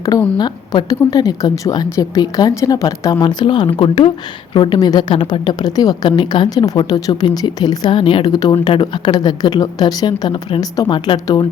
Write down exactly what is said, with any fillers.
ఎక్కడ ఉన్నా పట్టుకుంటాను కంచు అని చెప్పి కాంచన భర్త మనసులో అనుకుంటూ రోడ్డు మీద కనపడ్డ ప్రతి ఒక్కరిని కాంచన ఫోటో చూపించి తెలుసా అని అడుగుతూ ఉంటాడు. అక్కడ దగ్గరలో దర్శన్ తన ఫ్రెండ్స్తో మాట్లాడుతూ ఉంటాడు.